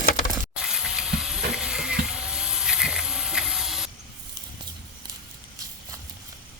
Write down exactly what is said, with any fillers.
(no speech)